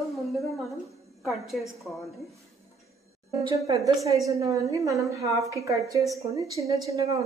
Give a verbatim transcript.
ముందుగా మనం కట్ చేసుకోవాలి. కొంచెం పెద్ద సైజు ఉన్నవన్నీ మనం హాఫ్కి కట్ చేసుకొని చిన్న చిన్నగా